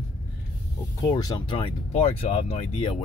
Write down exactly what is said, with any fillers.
Of course I'm trying to park, so I have no idea where